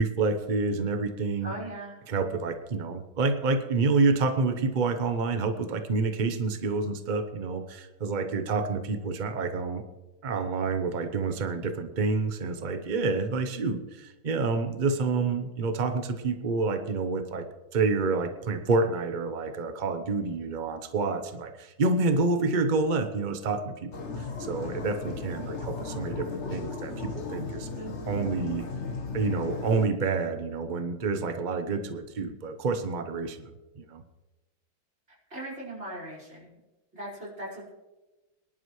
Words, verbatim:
reflexes and everything. Oh, yeah. It can help with, like, you know, like like, you know, you're talking with people, like, online, help with, like, communication skills and stuff, you know? It's like you're talking to people trying like, um, online with, like, doing certain different things, and it's like, yeah, like, shoot. Yeah, um, just, um, you know, talking to people, like, you know, with, like, say you're, like, playing Fortnite or, like, uh, Call of Duty, you know, on squads, and like, "Yo, man, go over here, go left," you know, just talking to people. So it definitely can, like, help with so many different things that people think is only, you know, only bad, you know, when there's, like, a lot of good to it too, but of course in moderation, you know? Everything in moderation. That's what that's what